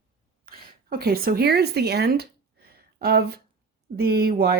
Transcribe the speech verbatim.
Okay, so here's the end of the wire.